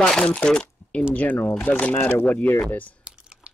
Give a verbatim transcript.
platinum tape in general, doesn't matter what year it is.